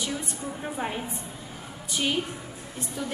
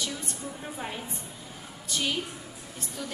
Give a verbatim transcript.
Choose School provides cheap student